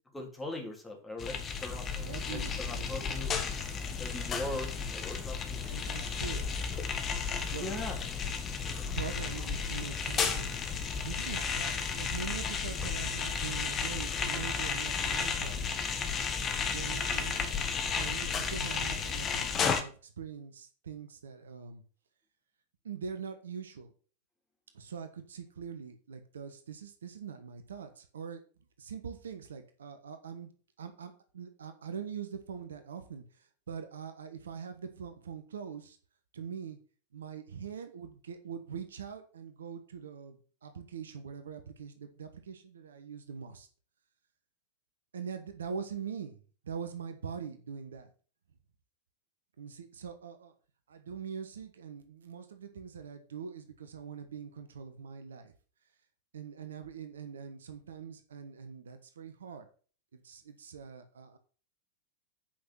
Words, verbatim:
controlling yourself. I don't let's turn off the net, let's turn off notifications, maybe work or something. Yeah. Experience things that um, they're not usual, so I could see clearly, like, thus this is this is not my thoughts, or simple things like uh, uh, I'm, I'm, I'm I I don't use the phone that often, but uh, if I have the phone close to me, my hand would get would reach out and go to the application, whatever application, the, the application that I use the most, and that that wasn't me. That was my body doing that. You see, so uh, uh, I do music, and most of the things that I do is because I want to be in control of my life, and and every and and sometimes and and that's very hard. It's it's uh, uh